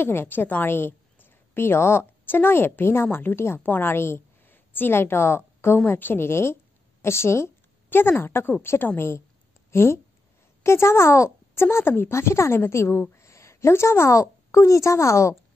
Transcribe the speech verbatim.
ကနေဖြစ်သွားတယ်ပြီးတော့ကျွန်တော်ရဲ့ဘေးနားမှာလူတစ်ယောက်ပေါ်လာတယ်ကြည့်လိုက်တော့ဂုံးမဖြစ်နေတယ်အရှင်ပြဿနာတစ်ခုဖြစ်တော့မယ်ဟင်ကဲကြပါဦးကျမသမီးဘာဖြစ်တာလဲမသိဘူးလှုပ်ကြပါဦးကုညီကြပါဦး